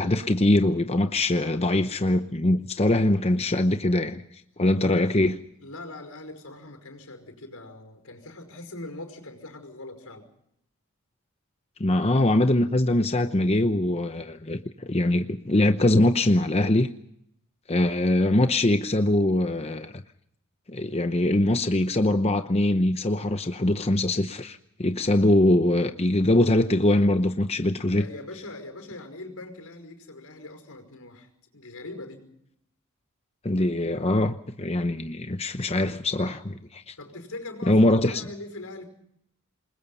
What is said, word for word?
اهداف كتير ويبقى ماتش ضعيف شويه، مستوى الاهلي ما كانش قد كده يعني. ولا انت رايك ايه؟ لا لا، الاهلي بصراحه ما كانش قد كده، كان في حاجه تحس ان الماتش كان فيه حاجه غلط فعلا. ما اه هو عماد النحاس ده من ساعه ما جه و يعني لعب كذا ماتش مع الاهلي. آه، ماتش يكسبوا آه، يعني المصري يكسبوا أربعة اتنين، يكسبوا حرس الحدود خمسة صفر، يكسبوا آه، يجابوا ثلاث اجوان برضه في ماتش يا بتروجيت. يا باشا يا باشا، يعني ايه البنك الاهلي يكسب الاهلي اصلا اتنين واحد؟ دي غريبه دي. دي اه يعني مش مش عارف بصراحة. طب تفتكر بقى اول مرة ظلموا تحصل. الاهلي ليه في الاهلي؟